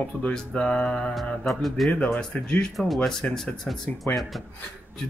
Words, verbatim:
ponto dois da W D, da Western Digital, o S N setecentos e cinquenta de